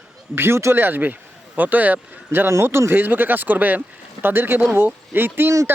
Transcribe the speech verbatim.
View চলে আসবে। অতএব যারা নতুন ফেসবুকে কাজ করবেন তাদেরকে বলবো এই তিনটা